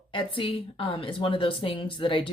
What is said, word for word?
Etsy um, is one of those things that I do